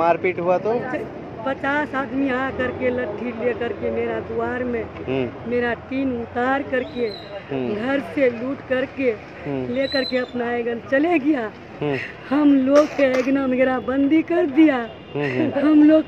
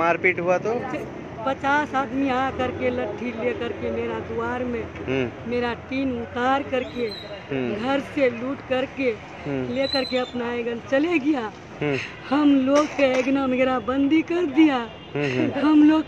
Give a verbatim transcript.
मारपीट हुआ तो पचास आदमी आ करके लट्ठी ले करके मेरा द्वार में मेरा टीन उतार करके घर से लूट करके ले करके अपना आंगन चले गया। हम लोग के आंगन मेरा बंदी कर दिया। हम लोग